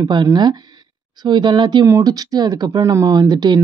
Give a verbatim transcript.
பாருங்கள். ஸோ இதெல்லாத்தையும் முடிச்சுட்டு அதுக்கப்புறம் நம்ம வந்துட்டு